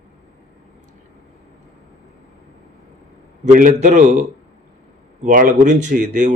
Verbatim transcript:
వీళ్ళిద్దరూ వాళ్ళ గురించి దేవుడు